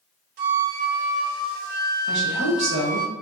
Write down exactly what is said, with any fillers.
I should hope so.